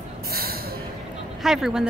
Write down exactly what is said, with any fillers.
Hi everyone, this